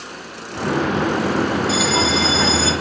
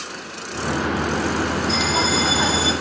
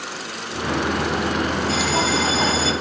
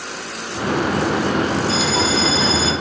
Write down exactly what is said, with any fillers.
(no speech)